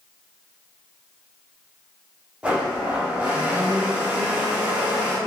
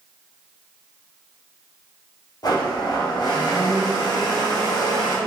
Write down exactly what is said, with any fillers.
(no speech)